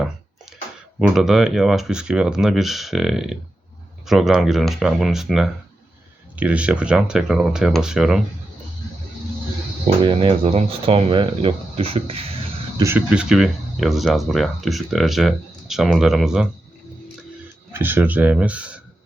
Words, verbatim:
Burada da yavaş bisküvi adında bir program girilmiş. Ben bunun üstüne giriş yapacağım. Tekrar ortaya basıyorum. Buraya ne yazalım? Stone ve yok düşük düşük bisküvi yazacağız buraya. Düşük derece çamurlarımızı pişireceğimiz